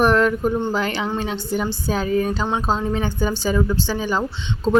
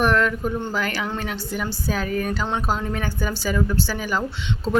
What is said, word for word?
खुलुमबाय आं मीनाक्षी रामसियारि नोंथांमोनखौ आंनि मीनाक्षी रामसियारि इउटुब चेनेलाव गुबुन